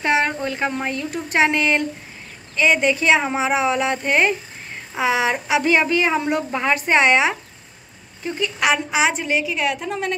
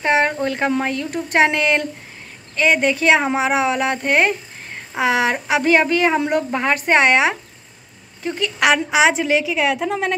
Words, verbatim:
Welcome my YouTube channel. ये देखिए हमारा औलाद है और अभी अभी हम लोग बाहर से आया क्योंकि आज लेके गया था ना मैंने